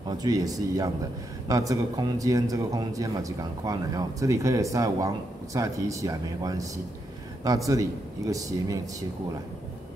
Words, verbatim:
哦，这也是一样的。那这个空间，这个空间嘛就赶快了哦，这里可以再往再提起来没关系。那这里一个斜面切过来，